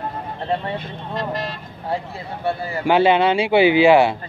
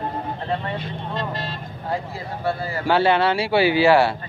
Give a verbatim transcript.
मैं लेना नहीं कोई भी है।